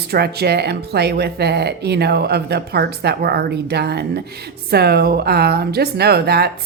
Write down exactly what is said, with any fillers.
stretch it and play with it, you know, of the parts that were already done. So um, just know that's